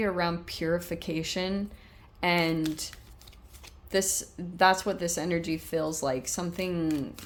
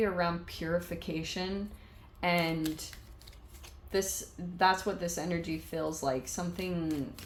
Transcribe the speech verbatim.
around purification, and this that's what this energy feels like. Something